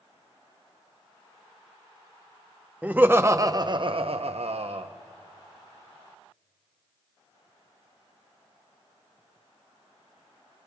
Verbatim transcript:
(no speech)